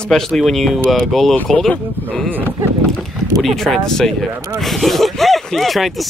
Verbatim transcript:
Especially when you uh, go a little colder? Mm. What are you trying to say here? Are you trying to